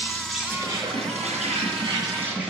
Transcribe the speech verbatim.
(no speech)